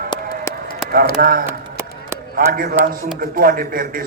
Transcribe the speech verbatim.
karena hadir langsung Ketua D P R D